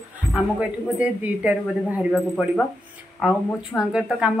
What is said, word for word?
आमको ये बोधे दुईटार बोधे बाहर को पड़ो आ मो छुआंकर तो काम